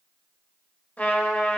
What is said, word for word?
(no speech)